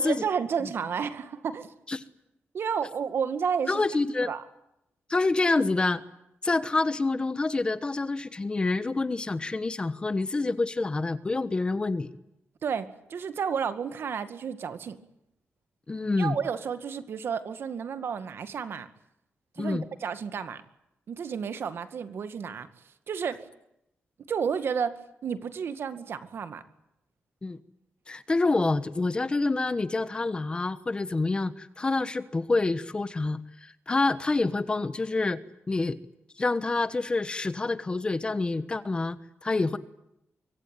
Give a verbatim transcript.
这是很正常哎，因为我我们家也是他会觉得吧。他是这样子的，在他的心目中，他觉得大家都是成年人，如果你想吃、你想喝，你自己会去拿的，不用别人问你。对，就是在我老公看来，这就是矫情。因为我嗯有时候就是，比如说，我说你能不能帮我拿一下嘛？他说你那么嗯矫情干嘛？你自己没手吗？自己不会去拿？就是，就我会觉得你不至于这样子讲话嘛。嗯。但是我我家这个呢，你叫他拿或者怎么样，他倒是不会说啥，他他也会帮，就是你让他就是使他的口嘴叫你干嘛，他也会。